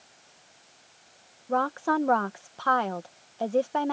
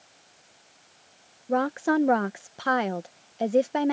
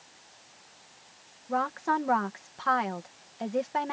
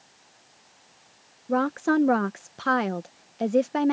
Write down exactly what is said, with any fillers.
Rocks on rocks piled, as if by